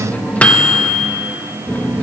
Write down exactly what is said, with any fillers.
(no speech)